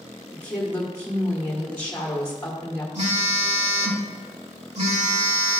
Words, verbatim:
The kid looked keenly into the shadows up and down.